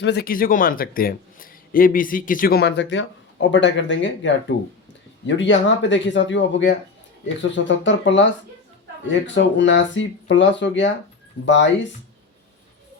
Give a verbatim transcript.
इसमें से किसी को मान सकते हैं, ए बी सी किसी को मान सकते हैं और बटा कर देंगे क्या टू। ये यहाँ पे देखिए साथियों अब हो गया एक सौ सतहत्तर प्लस एक सौ उनासी प्लस हो गया बाईस